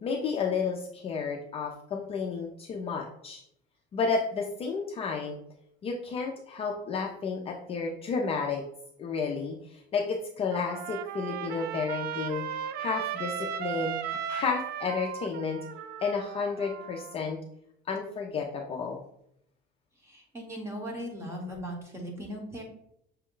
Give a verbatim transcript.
maybe a little scared of complaining too much. But at the same time, you can't help laughing at their dramatics, really. Like it's classic Filipino parenting, half discipline, half entertainment, and one hundred percent unforgettable. And you know what I love about Filipino